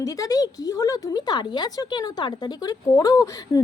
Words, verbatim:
নন্দিতা দি কি হলো, তুমি দাঁড়িয়ে আছো কেন? তাড়াতাড়ি করে করো,